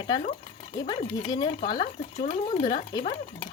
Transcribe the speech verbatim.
ফেটানো। এবার ভেজে নেওয়ার পালা। তো চলুন বন্ধুরা এবার